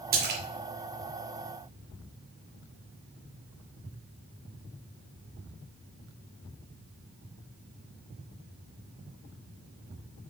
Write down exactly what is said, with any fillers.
(no speech)